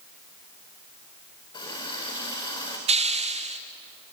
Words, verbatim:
(no speech)